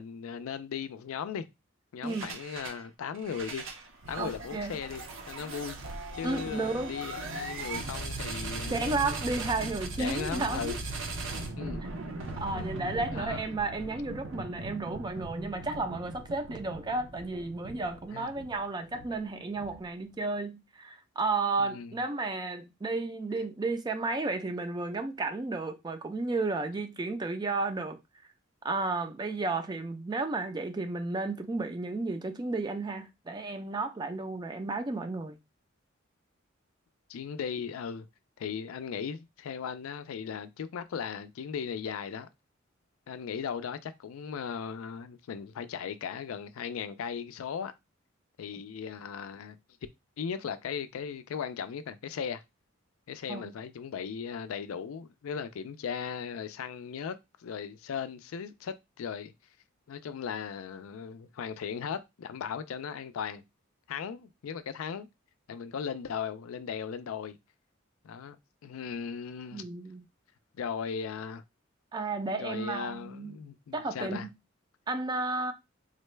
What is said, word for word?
nên đi một nhóm đi, nhóm ừ. khoảng uh, tám người đi, tám okay. người là bốn xe đi cho nó vui, chứ ừ, đi hai người không thì chán lắm, đi hai người chán lắm. Ừ. Ừ. Ờ, vậy để lát nữa em em nhắn vô group mình là em rủ mọi người, nhưng mà chắc là mọi người sắp xếp đi được á, tại vì bữa giờ cũng nói với nhau là chắc nên hẹn nhau một ngày đi chơi. Ờ, ừ. Nếu mà đi đi đi xe máy vậy thì mình vừa ngắm cảnh được mà cũng như là di chuyển tự do được. Ờ, bây giờ thì nếu mà vậy thì mình nên chuẩn bị những gì cho chuyến đi anh ha, để em note lại luôn rồi em báo cho mọi người. Chuyến đi ừ thì anh nghĩ theo anh á, thì là trước mắt là chuyến đi này dài đó, anh nghĩ đâu đó chắc cũng uh, mình phải chạy cả gần hai ngàn cây số á, thì uh, ít nhất là cái cái cái quan trọng nhất là cái xe cái xe ừ. mình phải chuẩn bị đầy đủ, tức là kiểm tra rồi xăng nhớt rồi sên xích xích rồi nói chung là hoàn thiện hết, đảm bảo cho nó an toàn, thắng nhất là cái thắng, tại mình có lên đèo lên đèo lên đồi đó. uhm. ừ. rồi à để rồi, em uh, chắc là tìm anh uh,